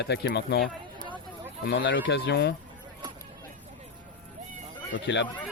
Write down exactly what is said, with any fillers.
Attaquer maintenant. On en a l'occasion. Ok, là.